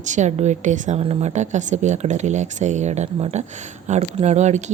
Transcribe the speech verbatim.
అడ్డు పెట్టేసామన్నమాట. కాసేపు అక్కడ రిలాక్స్ అయ్యాడు అనమాట. ఆడుకున్నాడు. ఆడికి